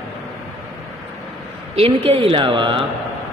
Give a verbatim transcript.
इनके अलावा